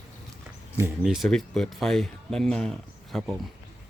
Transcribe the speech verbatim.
นี่มีสวิตช์เปิดไฟด้านหน้าครับผม